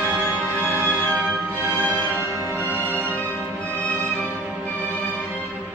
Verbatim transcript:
(no speech)